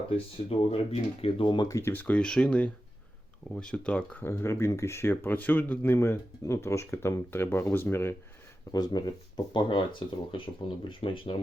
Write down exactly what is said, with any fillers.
До грабінки, до макитівської шини. Ось отак. Грабінки ще працюють над ними. Ну, трошки там треба розміри, розміри погратися трохи, щоб воно більш-менш нормально.